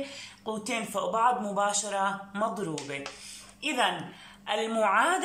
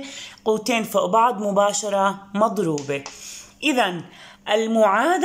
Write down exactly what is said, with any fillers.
قوتين فوق بعض مباشرة مضروبة. إذن المعادلة